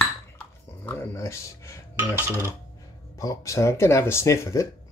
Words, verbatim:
Oh, nice, nice little pop. So I'm going to have a sniff of it.